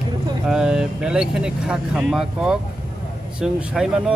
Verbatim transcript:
बेलायखानि खा खामा कक जों साइमानो